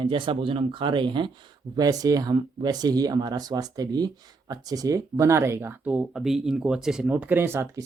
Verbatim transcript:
जैसा भोजन हम खा रहे हैं वैसे हम वैसे ही हमारा स्वास्थ्य भी अच्छे से बना रहेगा। तो अभी इनको अच्छे से नोट करें, साथ के